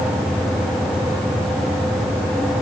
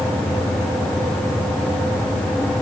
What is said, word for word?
(no speech)